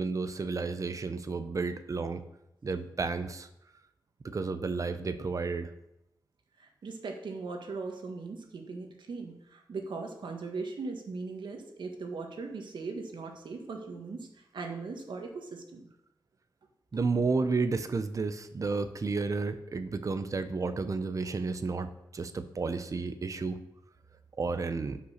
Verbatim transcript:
When those civilizations were built along their banks because of the life they provided. Respecting water also means keeping it clean because conservation is meaningless if the water we save is not safe for humans, animals, or ecosystem. The more we discuss this, the clearer it becomes that water conservation is not just a policy issue or an